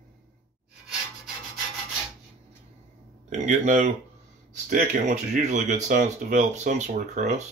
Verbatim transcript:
Didn't get no sticking, which is usually a good sign it's developed some sort of crust.